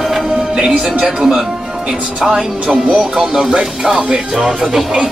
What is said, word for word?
Ladies and gentlemen, it's time to walk on the red carpet for the